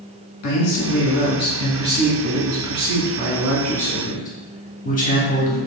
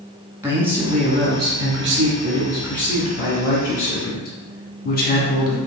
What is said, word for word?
I instantly arose, and perceived that it was pursued by a larger serpent, which had hold of